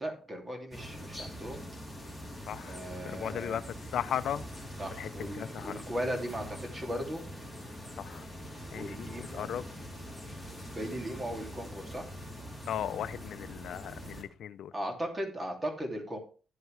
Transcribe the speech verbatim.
لا الجربوع دي مش مش عندهم. صح. الجربوع ده بيبقى في الصحراء، صح. الحته دي فيها صحراء. الكوالا دي ما اعتقدش برضو. صح. ايه دي قرب باقي الايمو او الكونغو، صح؟ اه واحد من ال من الاثنين دول. اعتقد اعتقد الكونغو.